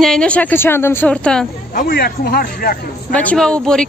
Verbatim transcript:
Nəyinə şəkil çandın sortan? Ha bu yakın harf yakın. Bacı bu borik